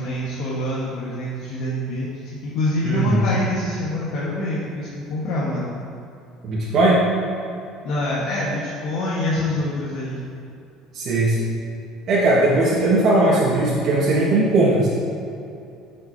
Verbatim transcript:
desenhos rolando, por exemplo, de anime. Inclusive deu uma Uhum. caída essa semana, caiu bem, tô pensando em comprar, mano. O Bitcoin? Não, é, Bitcoin e essas outras aí. Sei, sei. É, cara, depois você até me fala mais sobre isso, porque eu não sei nem como compra, assim.